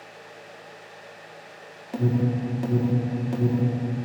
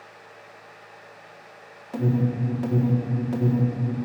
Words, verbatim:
(no speech)